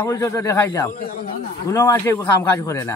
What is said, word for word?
দেখাই যাও কোনো মাসে কাম কাজ করে না।